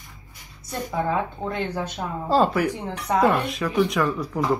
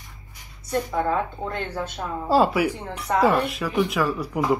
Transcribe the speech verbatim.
separat, orez așa, a, puțină păi, sare. Da, și atunci îl pun deoparte.